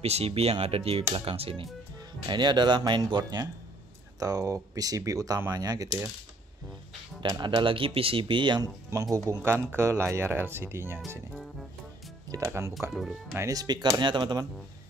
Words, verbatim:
P C B yang ada di belakang sini. Nah, ini adalah mainboardnya atau P C B utamanya gitu ya. Dan ada lagi P C B yang menghubungkan ke layar L C D-nya di sini. Kita akan buka dulu. Nah, ini speakernya teman-teman.